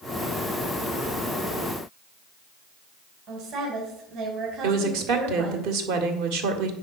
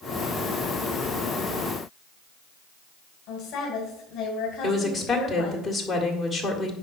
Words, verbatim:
On Sabbaths, they were It was accustomed to wear expected white. that this wedding would shortly